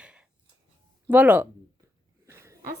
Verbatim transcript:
বলো।